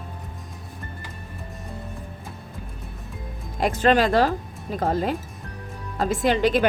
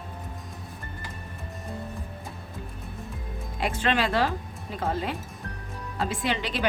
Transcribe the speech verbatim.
Extra मैदा निकाल लें। अब इसे अंडे के